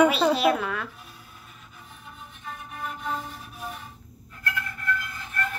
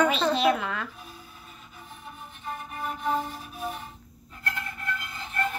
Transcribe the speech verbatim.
Wait here, Ma.